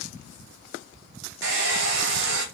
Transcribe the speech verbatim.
(no speech)